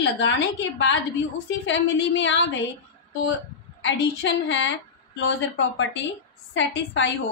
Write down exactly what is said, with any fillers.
लगाने के बाद भी उसी फैमिली में आ गए तो एडिशन है, क्लोजर प्रॉपर्टी सेटिस्फाई हो